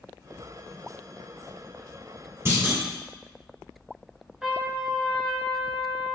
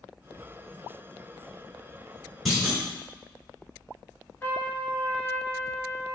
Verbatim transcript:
(no speech)